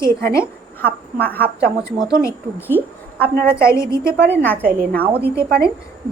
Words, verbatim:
এখানে half half চামচ মতন একটু ঘি, আপনারা চাইলে দিতে পারেন, না চাইলে নাও দিতে পারেন।